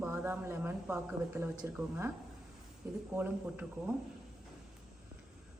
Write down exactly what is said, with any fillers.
பாதாம் லெமன் பாக்கு வெத்தலை வச்சுருக்கோங்க. இது கோலம் போட்டிருக்கோம்.